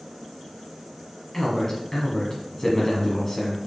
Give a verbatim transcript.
"Albert, Albert," said Madame de Morcerf.